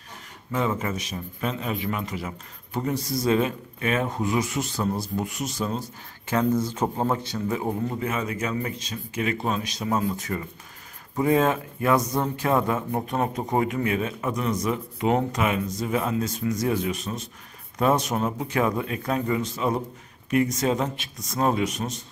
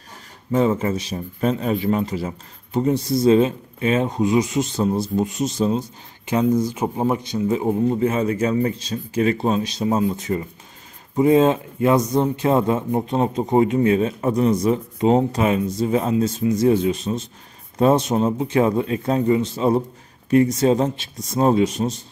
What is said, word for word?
Merhaba kardeşlerim, ben Ercüment Hocam. Bugün sizlere eğer huzursuzsanız, mutsuzsanız kendinizi toplamak için ve olumlu bir hale gelmek için gerekli olan işlemi anlatıyorum. Buraya yazdığım kağıda nokta nokta koyduğum yere adınızı, doğum tarihinizi ve anne isminizi yazıyorsunuz. Daha sonra bu kağıdı ekran görüntüsü alıp bilgisayardan çıktısını alıyorsunuz.